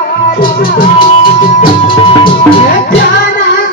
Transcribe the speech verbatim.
जाना